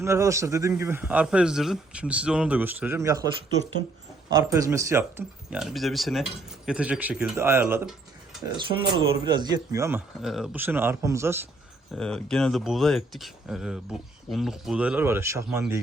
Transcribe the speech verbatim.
Şimdi arkadaşlar dediğim gibi arpa ezdirdim. Şimdi size onu da göstereceğim. Yaklaşık dört ton arpa ezmesi yaptım. Yani bize bir sene yetecek şekilde ayarladım. E, sonlara doğru biraz yetmiyor ama e, bu sene arpamız az. E, genelde buğday ektik. E, bu unluk buğdaylar var ya, Şahman diye